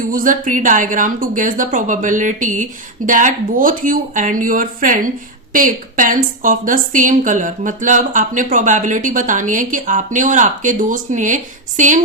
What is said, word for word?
use the tree diagram to guess the probability that both you and your friend pick pens of the same color. मतलब आपने probability बतानी है कि आपने और आपके दोस्त ने same